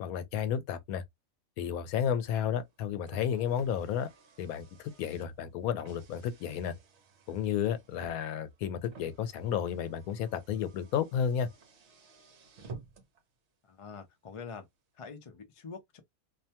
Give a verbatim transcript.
hoặc là chai nước tập nè. Thì vào sáng hôm sau đó, sau khi mà thấy những cái món đồ đó đó, thì bạn thức dậy rồi, bạn cũng có động lực bạn thức dậy nè. Cũng như á là khi mà thức dậy có sẵn đồ như vậy bạn cũng sẽ tập thể dục được tốt hơn nha. À, có nghĩa là hãy chuẩn bị trước cho